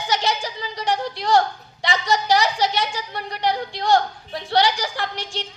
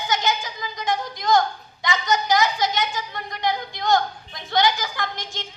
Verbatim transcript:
सगळ्यांच्याच मनगटात होती हो, ताकद तर सगळ्यांच्याच मनगटात होती हो, पण स्वराज्य स्थापनेची